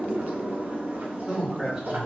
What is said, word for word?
Oh, crap.